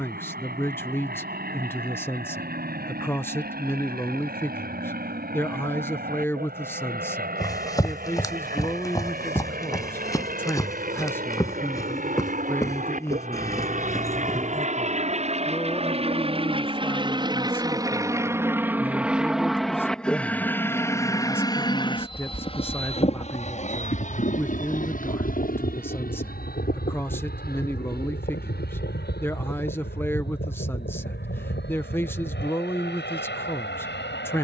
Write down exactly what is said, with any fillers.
Nice. The bridge leads into the sunset. Across it, many lonely figures, their eyes aflare with the sunset, their faces glowing with its colors, tramp passing feebly, praying to evening, and echo, lo, a gray moon shrouded in sea foam. My payment is only the last of my steps beside the lapping water, within the garden to the sunset. Across it, many lonely figures, their eyes aflare with the sunset, their faces glowing with its colors,